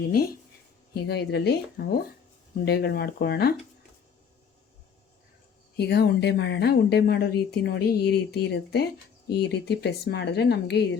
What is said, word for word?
ಈಗ ಇದರಲ್ಲಿ ನಾವು ಉಂಡೆಗಳು ಮಾಡ್ಕೊಳ್ಳೋಣ. ಈಗ ಉಂಡೆ ಮಾಡೋಣ. ಉಂಡೆ ಮಾಡೋ ರೀತಿ ನೋಡಿ ಈ ರೀತಿ ಇರುತ್ತೆ. ಈ ರೀತಿ ಪ್ರೆಸ್ ಮಾಡಿದ್ರೆ ನಮಗೆ